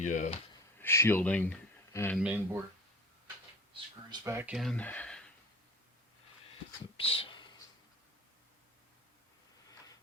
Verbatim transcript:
the uh, shielding and mainboard screws back in. Oops.